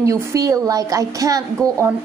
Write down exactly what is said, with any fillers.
You feel like I can't go on